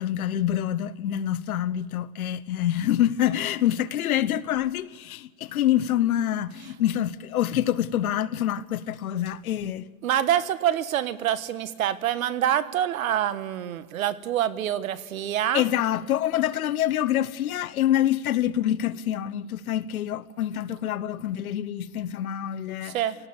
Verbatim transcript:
allungare il brodo nel nostro ambito è eh, un sacrilegio quasi, e quindi insomma mi sono, ho scritto questo bando, insomma questa cosa. E... Ma adesso quali sono i prossimi step? Hai mandato la, la tua biografia? Esatto, ho mandato la mia biografia e una lista delle pubblicazioni. Tu sai che io ogni tanto collaboro con delle riviste, insomma il, sì.